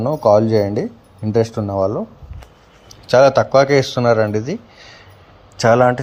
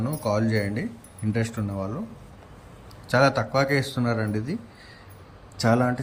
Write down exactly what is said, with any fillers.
Call చేయండి interest ఉన్న వాళ్ళు. చాలా తక్కువకే ఇస్తున్నారండి ఇది, చాలా అంటే